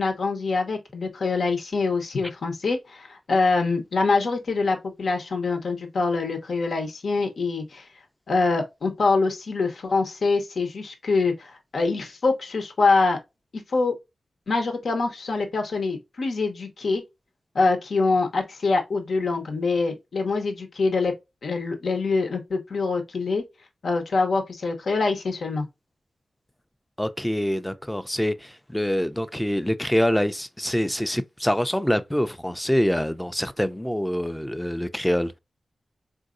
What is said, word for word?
a grandi avec le créole haïtien et aussi le français. Euh, la majorité de la population, bien entendu, parle le créole haïtien et euh, on parle aussi le français. C'est juste que euh, il faut que ce soit, il faut majoritairement que ce sont les personnes plus éduquées euh, qui ont accès à, aux deux langues, mais les moins éduquées dans les, les lieux un peu plus reculés, euh, tu vas voir que c'est le créole haïtien seulement. Ok, d'accord. C'est le donc euh, le créole, haïti- c'est c'est c'est ça ressemble un peu au français euh, dans certains mots euh, le, le créole.